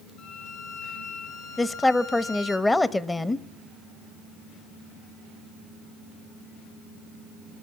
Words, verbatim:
This clever person is your relative then.